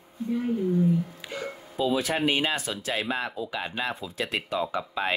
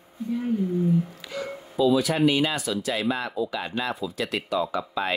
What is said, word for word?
ได้เลยโปรโมชั่นนี้น่าสนใจมากโอกาสหน้าผมจะติดต่อกลับไป